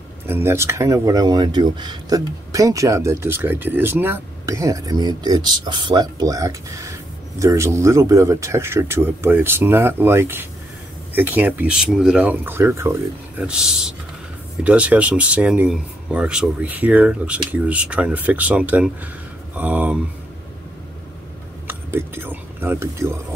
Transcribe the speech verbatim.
And that's kind of what I want to do. The paint job that this guy did is not bad. I mean, it's a flat black. There's a little bit of a texture to it, but it's not like it can't be smoothed out and clear coated. That's, it does have some sanding marks over here. Looks like he was trying to fix something. Um, not a big deal. Not a big deal at all.